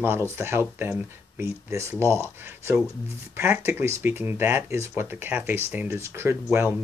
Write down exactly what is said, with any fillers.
models to help them meet this law. So practically speaking, that is what the CAFE standards could well mean.